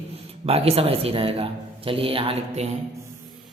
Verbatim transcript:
बाकी सब ऐसे ही रहेगा। चलिए यहाँ लिखते हैं